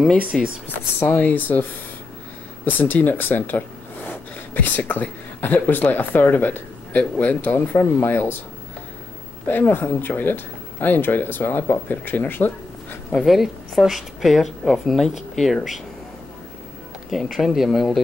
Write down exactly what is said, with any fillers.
Macy's was the size of the Centennial Centre, basically, and it was like a third of it. It went on for miles. But I enjoyed it. I enjoyed it as well. I bought a pair of trainers. Look, my very first pair of Nike Airs. Getting trendy in my old age.